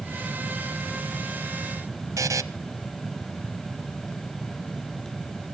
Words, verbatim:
(no speech)